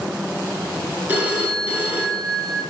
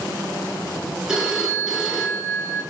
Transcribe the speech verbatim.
(no speech)